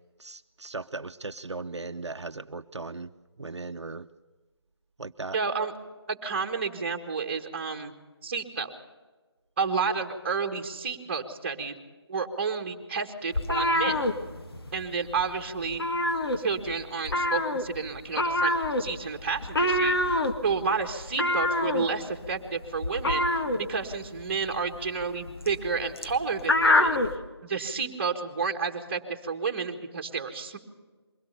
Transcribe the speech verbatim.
stuff that was tested on men that hasn't worked on women or like that? Yeah, um, a common example is um, seatbelt. A lot of early seatbelt studies were only tested on men. And then obviously children aren't supposed to sit in, like, you know, the front seats and the passenger seat. So a lot of seatbelts were less effective for women because since men are generally bigger and taller than women, the seatbelts weren't as effective for women because they were sm-